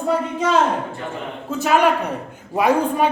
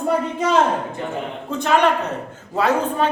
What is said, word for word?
उष्मा की क्या है? कुचालक है। वायु उष्मा